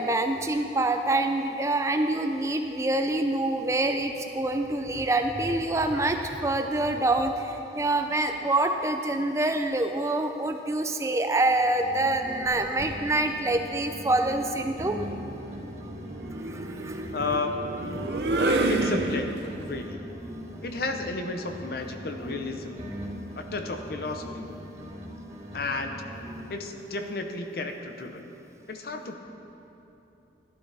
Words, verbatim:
branching path, and uh, and you need really know where it's going to lead until you are much further down. Yeah, when, what the general uh, would you say uh, the ni- midnight library falls into? Uh, it's a blend, really. It has elements of magical realism, a touch of philosophy, and it's definitely character driven. It's hard to